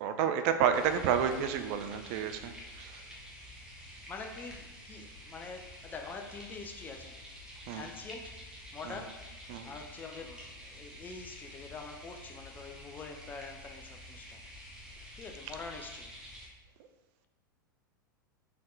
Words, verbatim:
ওটা এটা এটাকে প্রাগৈতিহাসিক বলে না, ঠিক আছে। মানে কি মানে দেখ আমাদের তিনটে হিস্ট্রি আছে, অ্যানসিয়েন্ট, মডার্ন আর হচ্ছে আমাদের এই হিস্ট্রিটা যেটা আমরা পড়ছি, মানে ধর এই মুঘল এম্পায়ার এম্পায়ার এইসব জিনিসটা, ঠিক আছে, মডার্ন হিস্ট্রি।